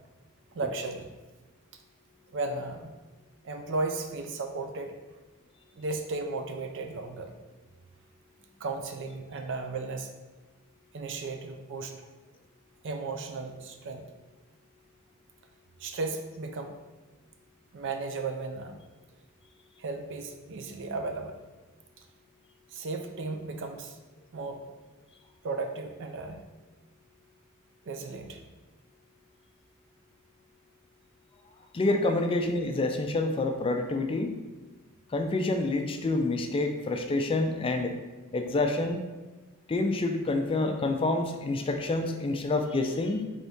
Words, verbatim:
luxury. When uh, employees feel supported, they stay motivated longer. Counseling and uh, wellness initiative boost emotional strength. Stress become manageable when uh, help is easily available. Safe team becomes more productive and uh, resilient. Clear communication is essential for productivity. Confusion leads to mistake, frustration, and exhaustion. Teams should confirm, confirm instructions instead of guessing.